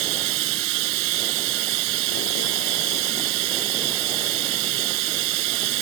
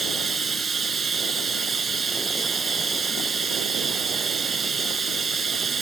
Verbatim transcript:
(no speech)